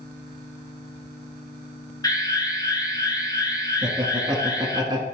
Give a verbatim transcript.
(no speech)